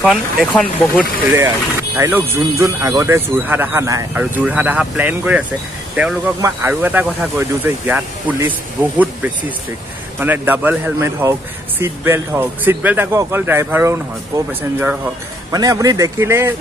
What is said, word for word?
এখন এখন বহুত ৰেয়াৰ ডাইলগ যোন যোন আগতে যোৰহাট আহা নাই আৰু যোৰহাট আহা প্লেন কৰি আছে তেওঁলোকক মই আৰু এটা কথা কৈ দিওঁ যে ইয়াত পুলিচ বহুত বেছি ষ্ট্ৰিক্ট মানে ডাবল হেলমেট হওক সিট বেল্ট হওক সিট বেল্ট আকৌ অকল ড্ৰাইভাৰৰ নহয় কো পেছেঞ্জাৰ হওক মানে আপুনি দেখিলে